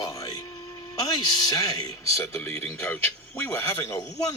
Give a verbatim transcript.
Why? I say, said the leading coach, we were having a wonderful